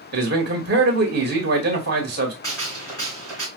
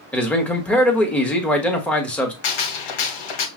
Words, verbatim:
It has been comparatively easy to identify the subs...